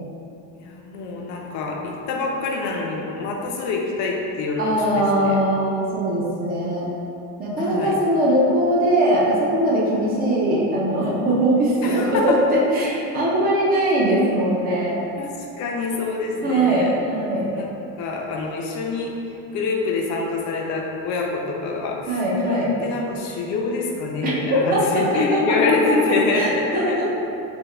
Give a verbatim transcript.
いや、もうなんか行ったばっかりなのに、またすぐ行きたいっていう場所ですね。ああ、そうですね。なかなかはい。その旅行で、あそこまで厳しい、あの、お店のことってあんまりないですもんね。確かにそうですはい、ね。はい、なんか、あの、一緒にグループで参加された親子とかが、はい、これっはい。てなんか修行ですかねみたいな感じで言われてて